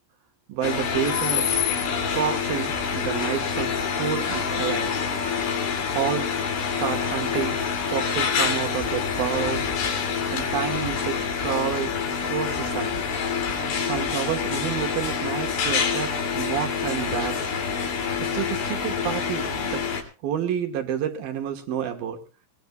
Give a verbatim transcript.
while the days are soft and the nights are cool and alive. All start hunting, foxes come out of their burrows, and tiny insects crawl towards the sun. Some flowers even open nice to attract moths and bats. It's like a secret party that only the desert animals know about.